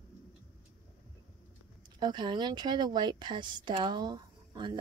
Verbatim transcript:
Okay, I'm gonna try the white pastel on the